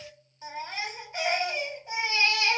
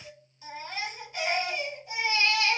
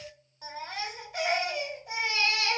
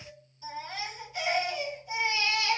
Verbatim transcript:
(no speech)